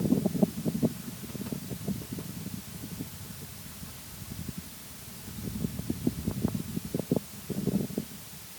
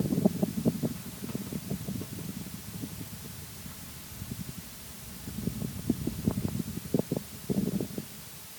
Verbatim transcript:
(no speech)